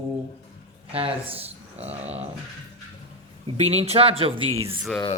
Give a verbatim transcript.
who has uh, been in charge of these uh,